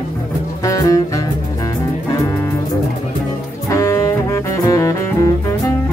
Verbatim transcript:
(no speech)